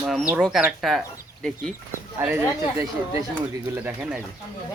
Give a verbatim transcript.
মোরগ আর একটা দেখি, আর এই যে হচ্ছে দেশি দেশি মুরগিগুলো দেখেন, এই যে